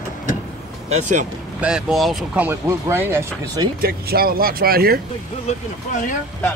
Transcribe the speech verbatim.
That's simple. Bad boy also come with wood grain, as you can see. Check the shower locks right here. Good look in the front here. Got